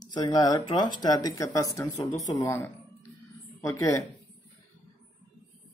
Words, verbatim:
சரிங்களா electrostatic capacitance சொல்லிட்டு சொல்லுவாங்க ஓகே